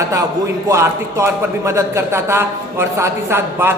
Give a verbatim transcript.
था, वो इनको आर्थिक तौर पर भी मदद करता था और साथ ही साथ बात